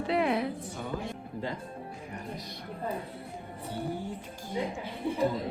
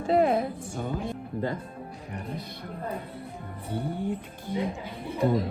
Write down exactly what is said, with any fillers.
Пець. А, да? Хорошо. Дітки. Добре.